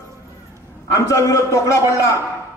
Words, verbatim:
आमचा विरोध तोकडा पडला।